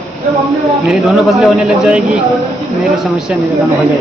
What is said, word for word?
मेरी दोनों फसलें होने लग जाएगी, मेरी समस्या निराकरण हो जाएगी।